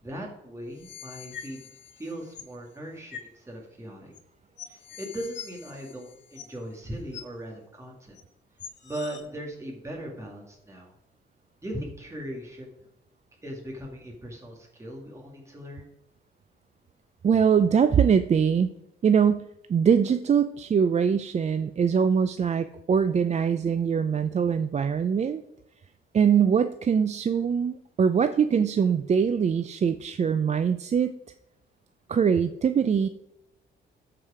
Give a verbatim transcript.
That way, my feed feels more nourishing instead of chaotic. It doesn't mean I don't enjoy silly or random content, but there's a better balance now. Do you think curation is becoming a personal skill we all need to learn? Well, definitely. You know, digital curation is almost like organizing your mental environment, and what consume or what you consume daily shapes your mindset, creativity,